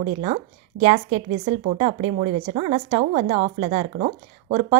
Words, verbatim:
மூடிடலாம். Gasket whistle போட்டு அப்படியே மூடி வச்சிடணும். ஆனால் ஸ்டவ் வந்து ஆஃபில் தான் இருக்கணும். ஒரு